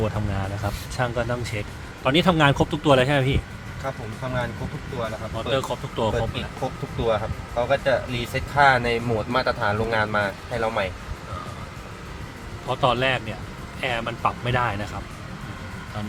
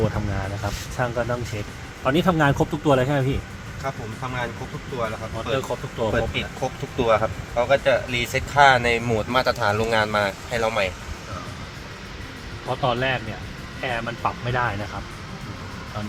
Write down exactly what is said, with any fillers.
ตัวทำงานนะครับช่างก็ต้องเช็คตอนนี้ทำงานครบทุกตัวแล้วใช่ไหมพี่ครับผมทำงานครบทุกตัวแล้วครับมอเตอร์ครบทุกตัวครบอีกครบทุกตัวครับเขาก็จะรีเซ็ตค่าในโหมดมาตรฐานโรงงานมาให้เราใหม่เพราะตอนแรกเนี่ยแอร์มันปรับไม่ได้นะครับตอน